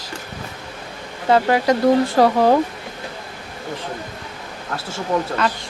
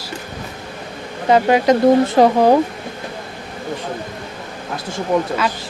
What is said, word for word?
তারপর একটা দুল সহ আটশো পঞ্চাশ